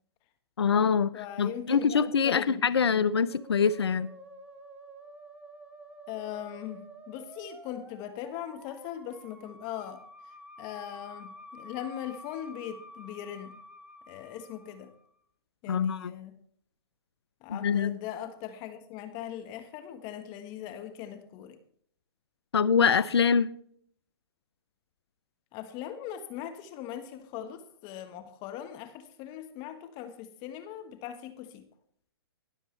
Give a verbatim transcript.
آه، طَب أنتِ فيمكن شُفتِ إيه آخر ممكن حاجة رومانسي كويسة يعني؟ آمم، بُصّي كنت باتابع مسلسل بس ما كم آه، آآ، لمّا الفون بيت بيرن آآ، اسمه كده، يعني آه. أعت ده ده أكتر حاجة سمعتها للآخر وكانت لذيذة أوي، كانت كوري. طَب وأفلام؟ أفلام ما سمعتش رومانسي خالص مؤخرًا، آخر فيلم سمعته كان في السينما بتاع سيكو سيكو.